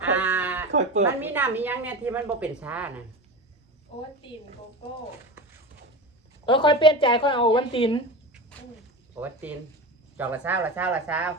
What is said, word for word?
อ่ามันมีน้ำมียังเนี่ยที่มันบ่เป็นชานะโอวัลตินโกโก้เออค่อยเปลี่ยนใจค่อยเอาโอวัลตินโอวัลตินจอกละเช้าละเช้าละเช้า